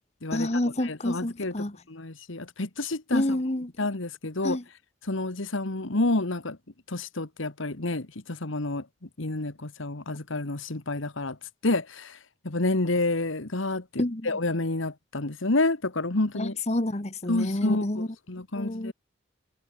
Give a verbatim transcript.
言われたああ、ので、そう、そっかそっ預けるとこか。もないし、あとペットシッターさんもうんうん。いたんですけど、はい。そのおじさんもなんか年取ってやっぱりね、人様の犬猫ちゃんを預かるの心配だからっつって、やっぱ年齢がって言っておうん。辞めになったんですよね。だから本当あ、に、そうなんですそうね。そう、そんなうん。感じで。